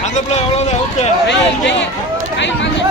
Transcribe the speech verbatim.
அந்த பிள்ளை எவ்வளவு அவுத்து